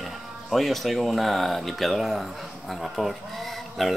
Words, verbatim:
Hoy os traigo una limpiadora al vapor. La verdad